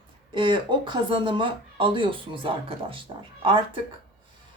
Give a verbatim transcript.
e, o kazanımı alıyorsunuz arkadaşlar. Artık